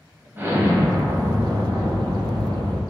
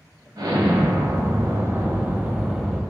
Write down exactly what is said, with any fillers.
(no speech)